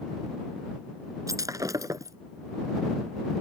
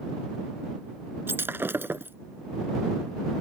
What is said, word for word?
(no speech)